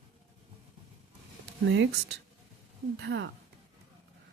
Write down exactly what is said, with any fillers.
Next, dha.